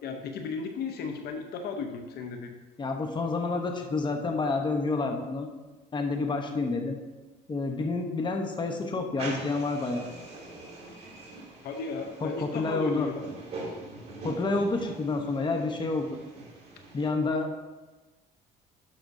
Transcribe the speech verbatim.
Ya peki bilindik miydi seninki? Ben ilk defa duydum senin dediğin. Ya bu son zamanlarda çıktı zaten, bayağı da övüyorlar bunu. Ben de bir başlayayım dedim. Ee, bilin, bilen sayısı çok ya, izleyen var bayağı. Hadi ya. Çok popüler oldu. Popüler oldu çıktıktan sonra ya, bir şey oldu. Bir anda